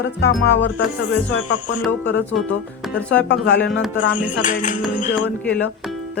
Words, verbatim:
लवकरच कामं आवरतात, सगळे स्वयंपाक पण लवकरच होतो. तर स्वयंपाक झाल्यानंतर आम्ही सगळ्यांनी मिळून जेवण केलं.